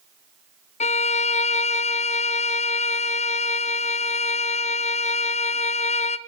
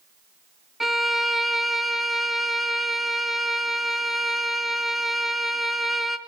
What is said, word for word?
(no speech)